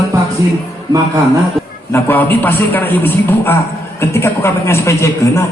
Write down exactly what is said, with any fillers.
vaksin makana naku abdi pasir karena ibu-ibu ah ketika aku kami ngasih P J kena